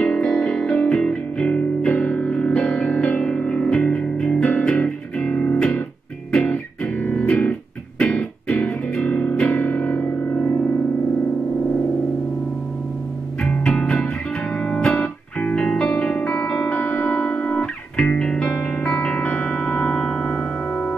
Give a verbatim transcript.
(no speech)